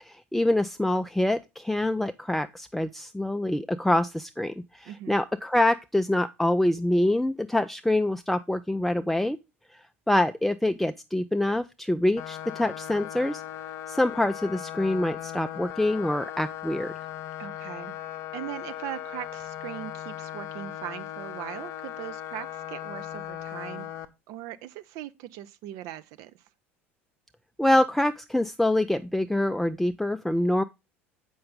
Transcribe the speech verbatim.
Even a small hit can let cracks spread slowly across the screen. Hmm. Now, a crack does not always mean the touchscreen will stop working right away, but if it gets deep enough to reach the touch sensors, some parts of the screen might stop working or act weird. Okay. And then if a cracked screen keeps working fine for a while, could those cracks get worse over time? Or is it safe to just leave it as it is? Well, cracks can slowly get bigger or deeper from normal